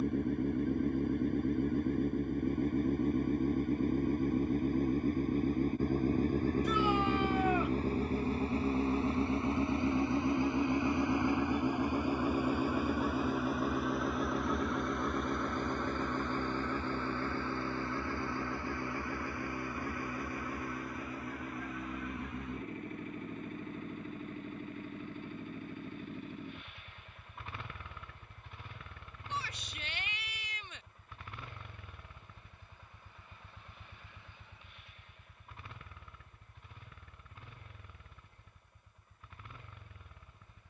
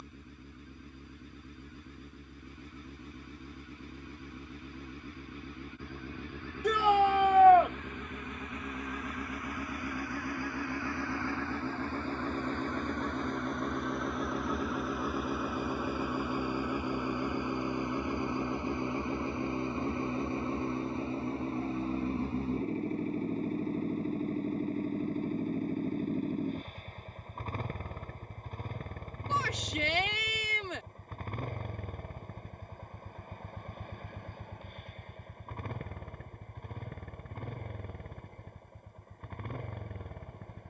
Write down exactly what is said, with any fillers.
Shame!